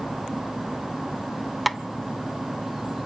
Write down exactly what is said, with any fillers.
(no speech)